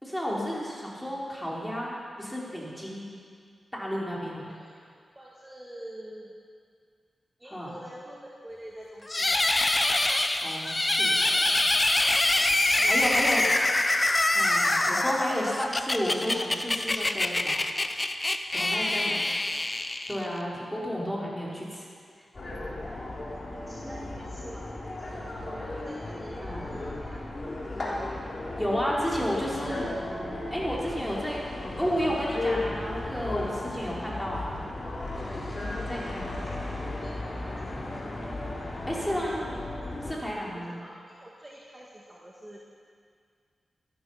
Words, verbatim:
不是啊，我是想说烤鸭不是北京大陆那边的吗？算是严格来说可以归类在中西亚。哦，是。还有还有，嗯，我说还有上次我说想去吃那个什么那家，对啊，铁锅炖我都还没有去吃。有啊，之前我就是，哎，我之前有在，哦，我有跟你讲啊，那个我之前有看到啊，在台南，哎，是吗？是台南吗？我最一开始找的是